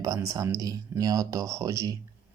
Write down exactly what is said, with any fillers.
Pan Samdi nie o to chodzi.